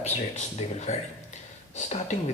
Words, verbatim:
rates they will vary. Starting with